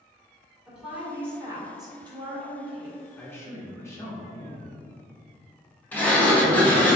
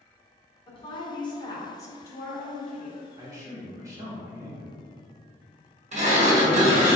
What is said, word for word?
Apply these facts to our own cave. I assure you, Rochelle will believe you.